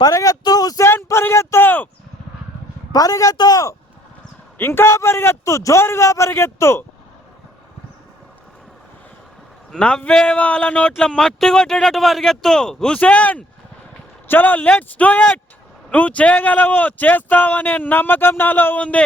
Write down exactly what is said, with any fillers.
పరిగెత్తు హుస్సేన్ పరిగెత్తు, పరిగెత్తు, ఇంకా పరిగెత్తు, జోరుగా పరిగెత్తు. నవ్వే వాళ్ళ నోట్ల మట్టి కొట్టేటట్టు పరిగెత్తు హుస్సేన్. చలో లెట్స్ డూ ఇట్. నువ్వు చేయగలవు, చేస్తావనే నమ్మకం నాలో ఉంది.